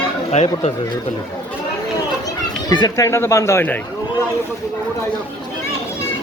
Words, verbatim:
আগে পড়তেছে পিছের ঠ্যাংটা তো বান্ধা হয় নাই।